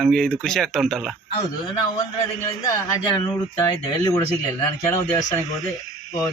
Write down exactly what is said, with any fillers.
ನಮಗೆ ಇದು ಖುಷಿ ಆಗ್ತಾ ಉಂಟಲ್ಲ. ಹೌದು, ನಾವು ಒಂದರ ತಿಂಗಳಿಂದ ಆ ಜನ ನೋಡುತ್ತಾ ಇದ್ದೇವೆ, ಎಲ್ಲಿ ಕೂಡ ಸಿಗ್ಲಿಲ್ಲ. ನಾನು ಕೆಲವು ದೇವಸ್ಥಾನಕ್ಕೆ ಹೋದೆ,